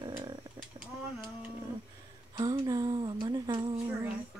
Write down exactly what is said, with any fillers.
Uh, oh no. Oh no, I'm gonna know. Sure,